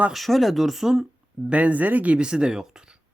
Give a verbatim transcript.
Bak şöyle dursun, benzeri gibisi de yoktur.